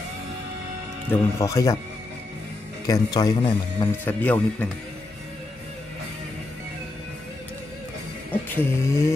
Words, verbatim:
เดี๋ยวผมขอขยับแกนจอยเขาหน่อยเหมือนมันจะเบี้ยวนิดนึงโอเค